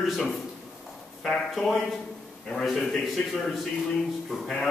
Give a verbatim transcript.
Here's some factoids. Remember I said it takes six hundred seedlings per pound.